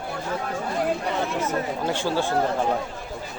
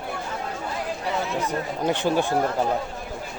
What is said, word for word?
অনেক সুন্দর সুন্দর কালার।